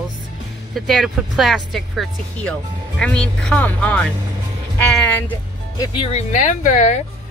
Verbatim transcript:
that they had to put plastic for it to heal. I mean, come on. And if you remember,